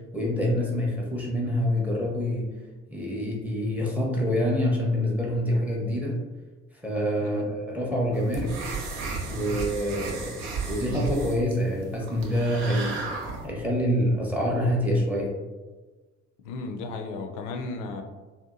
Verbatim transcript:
ويبدأ الناس ما يخافوش منها ويجرّبوا ي ي يخاطروا يعني عشان بالنسبة لهم دي حاجة جديدة، فرفعوا الجمارك و ودي خطوة كويسة يعني، حاسس إن ده هي هيخلّي الأسعار هادية شوية. إمم، دي حقيقة، وكمان